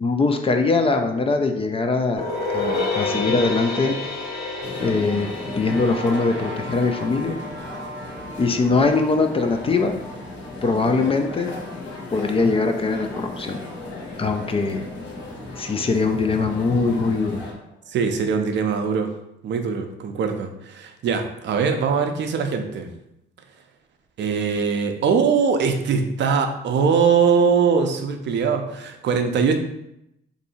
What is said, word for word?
Buscaría la manera de llegar a a a seguir adelante, eh, viendo la forma de proteger a mi familia. Y si no hay ninguna alternativa, probablemente podría llegar a caer en la corrupción. Aunque sí sería un dilema muy, muy duro. Sí, sería un dilema duro, muy duro, concuerdo. Ya, a ver, vamos a ver qué dice la gente. Eh, oh, este está, oh, súper peleado. cuarenta y ocho